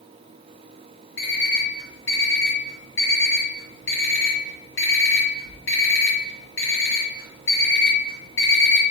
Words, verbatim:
(no speech)